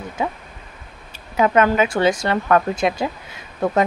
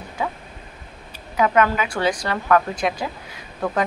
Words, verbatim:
এটা। তারপর আমরা চলে এসেছিলাম পাপড়ি চাটের দোকান।